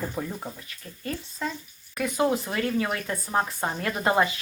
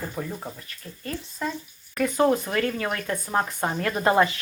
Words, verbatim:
Пополю кабачки і все. Соус вирівнюйте смак самі. Я додала